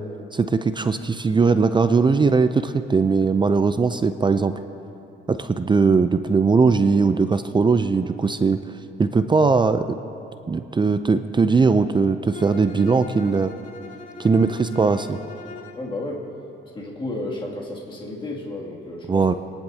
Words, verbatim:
c'était quelque chose qui figurait de la cardiologie, il allait te traiter. Mais malheureusement, c'est par exemple un truc de, de pneumologie ou de gastrologie. Du coup, c'est, il peut pas te, te, te dire ou te, te faire des bilans qu'il euh, qu'il ne maîtrise pas assez. Ouais, bah ouais. Parce que du coup, euh, chacun sa spécialité, tu vois. Donc, euh, je Voilà.